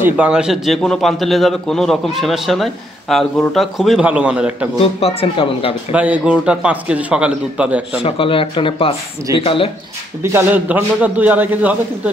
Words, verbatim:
বাংলাদেশের যে কোনো প্রান্তে নিয়ে যাবে, কোনো রকম সমস্যা নাই। আর গরুটা খুবই ভালো মানের একটা গরু। দুধ পাচ্ছেন কেমন গাভী থেকে ভাই? এই গরুটার পাঁচ কেজি সকালে দুধ পাবে একটা, সকালে একটা না পাঁচ, বিকালে বিকালে ধরনের দুই আড়াই কেজি হবে, কিন্তু